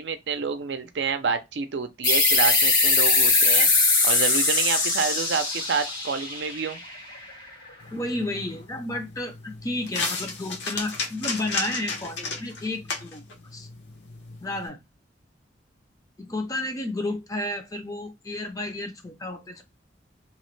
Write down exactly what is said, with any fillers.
में इतने लोग मिलते हैं, बातचीत होती है, क्लास में इतने लोग होते हैं, और जरूरी तो नहीं है आपके सारे दोस्त आपके साथ कॉलेज में भी हो। वही वही है ना, बट ठीक है, मतलब दोस्त ना मतलब बनाए हैं कॉलेज में एक दो बस, ज्यादा एक होता है कि ग्रुप है, फिर वो ईयर बाय ईयर छोटा होते